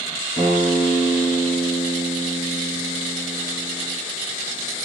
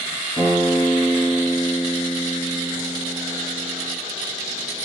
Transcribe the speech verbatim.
(no speech)